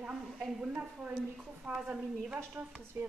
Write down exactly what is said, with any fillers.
Wir haben einen wundervollen Mikrofaser-Minerva-Stoff, das wäre